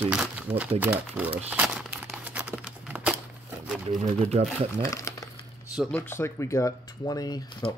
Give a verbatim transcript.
see what they got for us. I've been doing a good job cutting that. So it looks like we got twenty, about